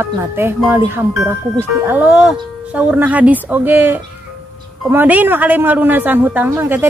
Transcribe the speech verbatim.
Nate moal dihampura ku Gusti Allah saurna hadis oge komodein mah ale ngalunasan hutang mah